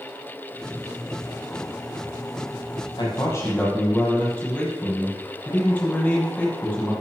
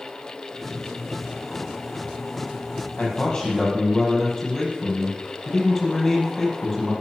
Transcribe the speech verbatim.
I thought she loved me well enough to wait for me, and even to remain faithful to my